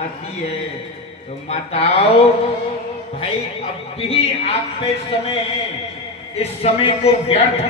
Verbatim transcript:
आती है तो माताओं भाई अब भी आप पे समय है, इस समय को व्यर्थ